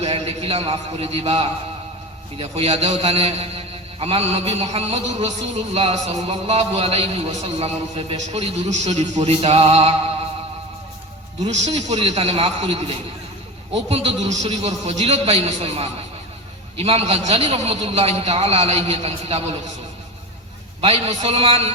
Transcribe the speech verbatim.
দেখিলা মাফ করে দিবা বিলে কইয়া দাও তানে আমার নবী মুহাম্মদুর রাসূলুল্লাহ সাল্লাল্লাহু আলাইহি ওয়াসাল্লামের উপরে পেশ করি দুরূদ শরীফ পড়িতা দুরূদ শরীফ পড়িলে তানে মাফ করে দিলে ওপন তো দুরূদ শরীফের ফজিলত ভাই মুসলমান ইমাম গাজ্জালি রাহমাতুল্লাহি তাআলা আলাইহি তান কিতাব লিখছেন ভাই মুসলমান